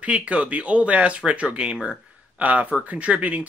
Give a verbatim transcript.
Pico, the old-ass retro gamer, uh, for contributing